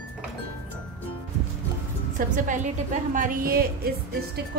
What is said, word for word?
सबसे पहली टिप है हमारी ये इस स्टिक को